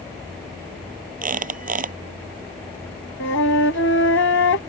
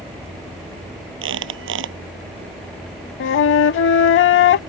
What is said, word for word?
(no speech)